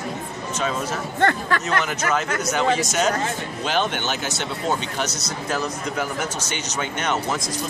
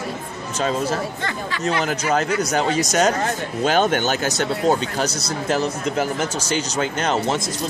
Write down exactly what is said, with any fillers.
I'm sorry, what was that? You want to drive it? Is that what you said? Well then, like I said before, because it's in developmental stages right now, once it's